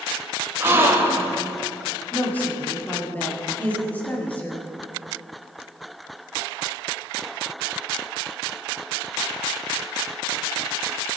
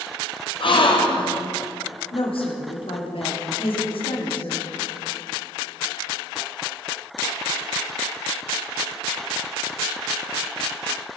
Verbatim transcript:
Noticeably by that is expensive.